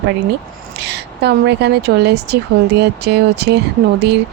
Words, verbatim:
পারিনি। তো আমরা এখানে চলে এসেছি হলদিয়ার যে হচ্ছে নদীর